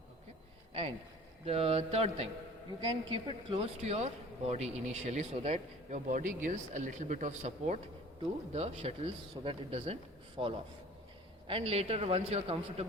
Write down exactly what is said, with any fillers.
Okay, and the third thing, you can keep it close to your body initially so that your body gives a little bit of support to the shuttles so that it doesn't fall off. And later, once you are comfortable